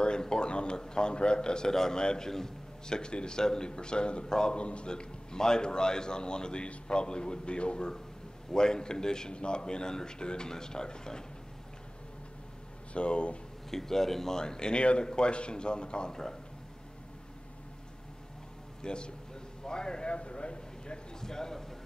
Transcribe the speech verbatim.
Very important on the contract. I said I imagine sixty to seventy percent of the problems that might arise on one of these probably would be over weighing conditions not being understood and this type of thing. So keep that in mind. Any other questions on the contract? Yes, sir. Does the buyer have the right to reject these cattle if they're